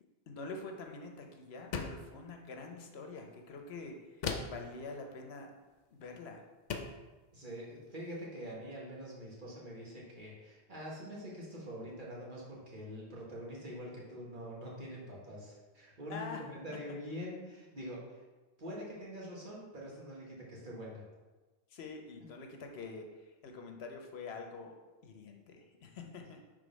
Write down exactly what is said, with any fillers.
No le fue también en taquilla, pero fue una gran historia que creo que valía la pena verla. Sí, fíjate que a mí, al menos mi esposa me dice que, ah, se me hace que es tu favorita nada más porque el protagonista, igual que tú, no, no tiene papás. Un Ah, comentario bien, digo, puede que tengas razón, pero esto no le quita que esté buena. sí, y no le quita que el comentario fue algo hiriente.